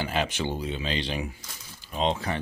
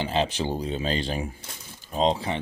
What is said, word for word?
absolutely amazing. All kinds